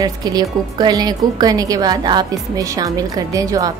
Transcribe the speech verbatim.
Minutes के लिए cook कर लें। कुक करने के बाद आप इसमें शामिल कर दें जो आप